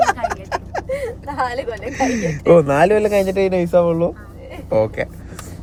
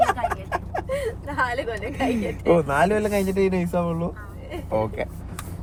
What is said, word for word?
നാല് കൊല്ലം കഴിഞ്ഞിട്ട് ഓ നാല് കൊല്ലം കഴിഞ്ഞിട്ടേ നൈസാവുള്ളൂ. ഓക്കെ.